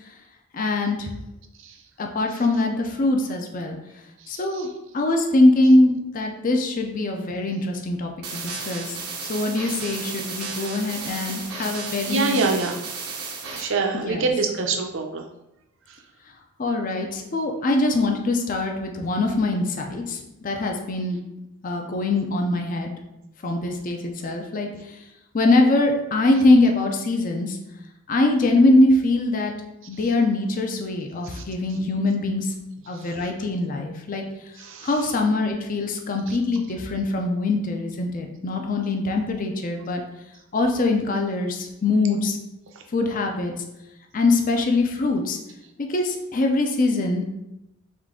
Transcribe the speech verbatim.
and apart from that, the fruits as well. So I was thinking that this should be a very interesting topic to discuss. So what do you say? Should we go ahead and have a very Yeah, yeah, yeah. Sure, we can yes. discuss, no problem. All right. So I just wanted to start with one of my insights that has been uh, going on my head from this days itself. Like whenever I think about seasons, I genuinely feel that they are nature's way of giving human beings a variety in life. Like how summer it feels completely different from winter, isn't it? Not only in temperature, but also in colors, moods, food habits, and especially fruits. Because every season